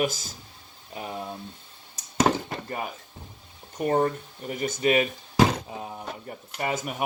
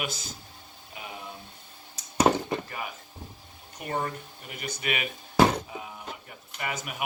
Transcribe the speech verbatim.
this. Um, I've got a Porg that I just did. Uh, I've got the Phasma helmet.